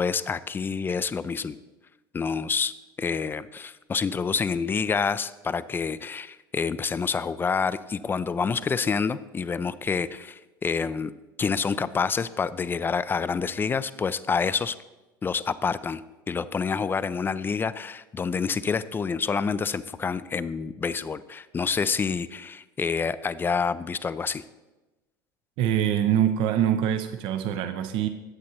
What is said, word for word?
Pues aquí es lo mismo. Nos, eh, nos introducen en ligas para que eh, empecemos a jugar, y cuando vamos creciendo y vemos que eh, quienes son capaces de llegar a, a grandes ligas, pues a esos los apartan y los ponen a jugar en una liga donde ni siquiera estudian, solamente se enfocan en béisbol. No sé si eh, haya visto algo así. Eh, nunca, nunca he escuchado sobre algo así.